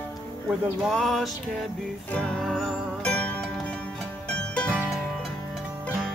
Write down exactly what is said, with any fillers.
where the lost can be found.